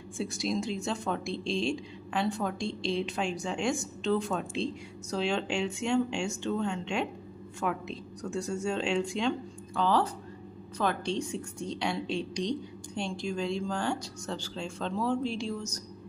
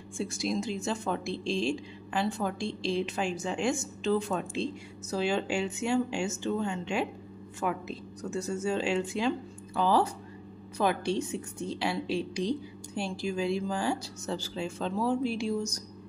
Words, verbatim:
sixteen threes are forty-eight and forty-eight fives are is two hundred forty. So your L C M is two hundred forty. So this is your L C M of forty, sixty and eighty. Thank you very much. Subscribe for more videos.